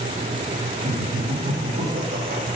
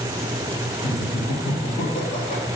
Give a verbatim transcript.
(no speech)